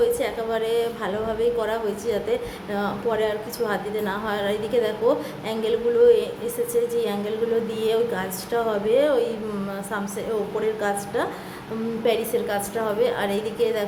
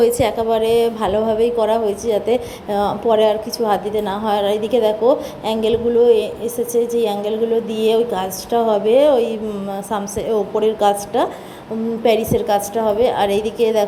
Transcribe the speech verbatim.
হয়েছে একেবারে ভালোভাবেই করা হয়েছে যাতে পরে আর কিছু হাত দিতে না হয়। আর এদিকে দেখো অ্যাঙ্গেলগুলো এসেছে, যে অ্যাঙ্গেলগুলো দিয়ে ওই কাজটা হবে, ওই সামসে ওপরের কাজটা প্যারিসের কাজটা হবে। আর এইদিকে দেখো